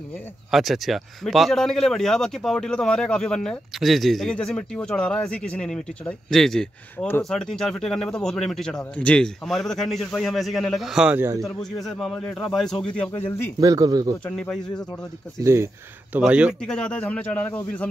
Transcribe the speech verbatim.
अच्छा अच्छा, मिट्टी चढ़ाने के लिए बढ़िया, बाकी पावर टिलर तो हमारे काफी बनने हैं जी जी, लेकिन जैसी मिट्टी वो चढ़ा रहा है ऐसी किसी ने नहीं मिट्टी चढ़ाई जी जी। और साढ़े तीन चार फीट करने में तो बहुत बड़ी मिट्टी चढ़ा रहा है जी जी। हमारे पे तो खैर नहीं चढ़ पाई, हम ऐसे कहने लगे। हाँ जी हाँ जी, तरबूज की वजह से मामला लेट रहा, बारिश हो गई थी आपके जल्दी, बिल्कुल बिल्कुल, तो चढ़ नहीं पाई, इस वजह से थोड़ा सा दिक्कत जी। तो भाई मिट्टी का ज्यादा हमने चढ़ाने का वो भी